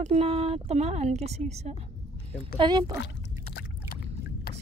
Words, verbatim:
Pag na tamaan kasi sa... Ano yan po?